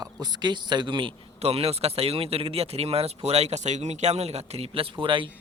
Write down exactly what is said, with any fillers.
उसके संयुग्मी, तो हमने उसका संयुग्मी तो लिख दिया थ्री माइनस फोर आई का संयुग्मी क्या हमने लिखा थ्री प्लस फोर आई।